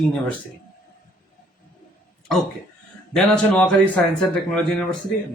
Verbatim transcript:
University. ওকে, দেন আছে Noakhali science and technology university.